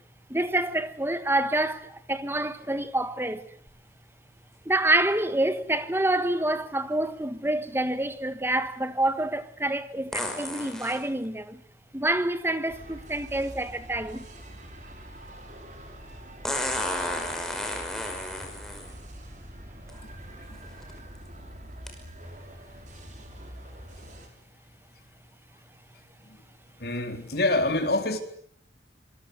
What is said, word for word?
disrespectful, uh, just technologically oppressed. The irony is, technology was supposed to bridge generational gaps, but autocorrect is actively widening them, one misunderstood sentence at a time. Mm, yeah, I mean, office